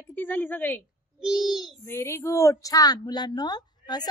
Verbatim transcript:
किती झाली सगळे? वीस. व्हेरी गुड, छान मुलांनो.